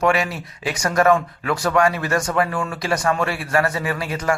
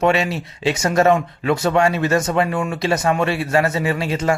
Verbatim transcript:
पवार यांनी एकसंघ राहून लोकसभा आणि विधानसभा निवडणुकीला सामोरे जाण्याचा निर्णय घेतला.